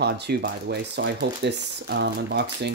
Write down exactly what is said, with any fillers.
Pod two, by the way, so I hope this um, unboxing